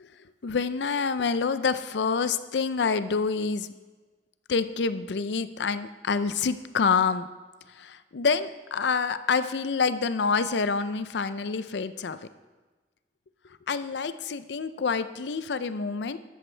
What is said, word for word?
When I am alone, the first thing I do is take a breath and I'll sit calm. Then uh, I feel like the noise around me finally fades away. I like sitting quietly for a moment,